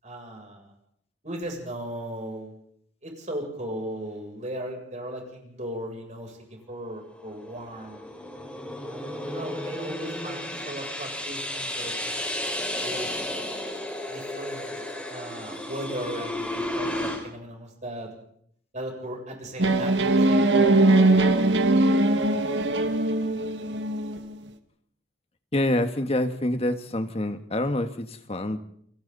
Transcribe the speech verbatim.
Uh, with the snow, it's so cold. They are they're like indoor, you know, seeking for for warmth. I don't know. I always find it so attractive and interesting this different uh, weather and different like phenomena that that occur at the same time. Yeah, yeah, I think I think that's something. I don't know if it's fun